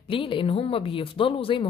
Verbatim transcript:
ليه؟ لان هم بيفضلوا زي ما